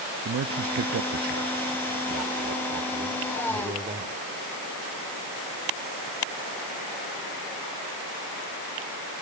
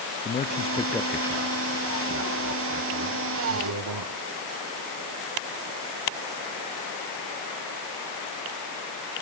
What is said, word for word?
The merchants picked up the shop.